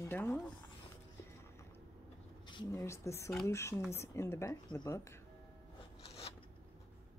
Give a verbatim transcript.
down. And there's the solutions in the back of the book.